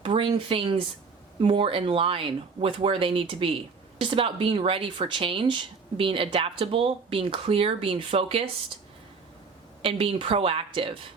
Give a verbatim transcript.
bring things more in line with where they need to be. Just about being ready for change, being adaptable, being clear, being focused, and being proactive.